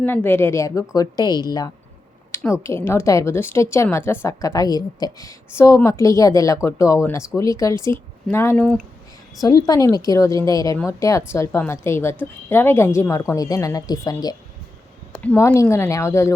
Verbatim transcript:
ನಾನು ಬೇರೆ ಯಾರಿಗೂ ಕೊಟ್ಟೇ ಇಲ್ಲ. ಓಕೆ, ನೋಡ್ತಾ ಇರ್ಬೋದು ಸ್ಟ್ರೆಚ್ಚರ್ ಮಾತ್ರ ಸಖತ್ತಾಗಿರುತ್ತೆ. ಸೊ ಮಕ್ಕಳಿಗೆ ಅದೆಲ್ಲ ಕೊಟ್ಟು ಅವ್ರನ್ನ ಸ್ಕೂಲಿಗೆ ಕಳಿಸಿ ನಾನು ಸ್ವಲ್ಪನೇ ಮಿಕ್ಕಿರೋದ್ರಿಂದ ಎರಡು ಮೊಟ್ಟೆ ಅದು ಸ್ವಲ್ಪ ಮತ್ತು ಇವತ್ತು ರವೆ ಗಂಜಿ ಮಾಡ್ಕೊಂಡಿದ್ದೆ ನನ್ನ ಟಿಫನ್ಗೆ. ಮಾರ್ನಿಂಗು ನಾನು ಯಾವುದಾದ್ರೂ